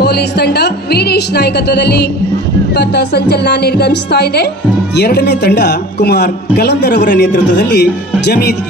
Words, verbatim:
Police ತಂಡ ವೀರೇಶ್ ನಾಯಕತ್ವದಲ್ಲಿ ಪಥ ಸಂಚಲನ ನಿರ್ಗಮಿಸ್ತಾ ಇದೆ. ಎರಡನೇ ತಂಡ ಕುಮಾರ್ ಕಲಂದರ್ ಅವರ ನೇತೃತ್ವದಲ್ಲಿ ಜಮೀದ್